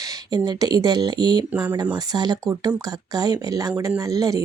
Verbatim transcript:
എന്നിട്ട് ഇതെല്ലാം ഈ നമ്മുടെ മസാലക്കൂട്ടും കക്കായും എല്ലാം കൂടെ നല്ല രീതിയിൽ